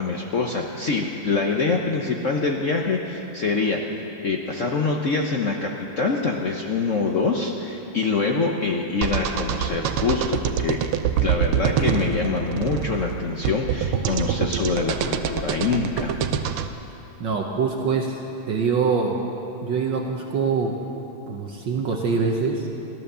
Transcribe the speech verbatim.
mi esposa. Sí, la idea principal del viaje sería eh, pasar unos días en la capital, tal vez uno o dos, y luego eh, ir a conocer Cusco, porque la verdad que me llama mucho la atención conocer sobre la cultura inca. No, Cusco es, te digo, yo he ido a Cusco como cinco o seis veces